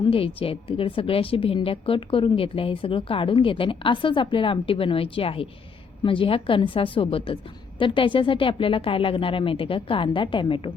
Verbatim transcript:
घ्यायची आहेत. तिकडे सगळ्या अशी भेंड्या कट करून घेतल्या, हे सगळं काढून घेतलं आणि असंच आपल्याला आमटी बनवायची आहे, म्हणजे ह्या कणसासोबतच. तर त्याच्यासाठी आपल्याला काय लागणार आहे माहिती आहे का, कांदा टॅमॅटो.